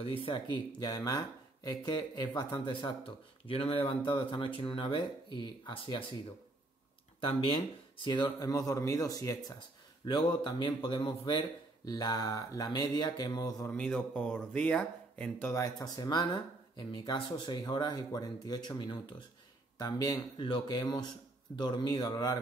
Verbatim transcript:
Lo dice aquí y además es que es bastante exacto. Yo no me he levantado esta noche ni una vez y así ha sido. También si hemos dormido siestas. Luego también podemos ver la, la media que hemos dormido por día en toda esta semana. En mi caso seis horas y cuarenta y ocho minutos. También lo que hemos dormido a lo largo